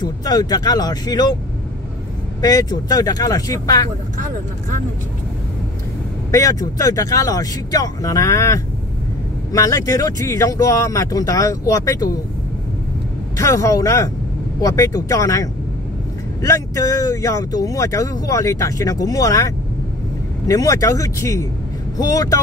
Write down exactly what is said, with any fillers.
主做大家老师咯，被主做大家老师吧，被要主做大家老师教了呢，mà lấy từ đó chỉ rong đua mà tồn tại, và被主thơ hồ nữa, và被主cho này, lên từ giờ chủ mua cháu hoa thì ta sẽ là của mua này, nếu mua cháu hư chỉ hô tao